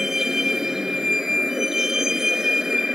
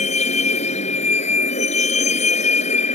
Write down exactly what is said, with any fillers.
(no speech)